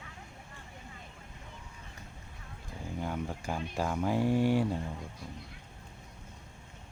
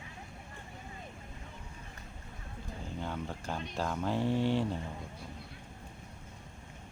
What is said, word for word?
สวยงามระการตาไหมนะครับผม